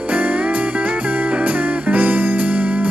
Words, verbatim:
(no speech)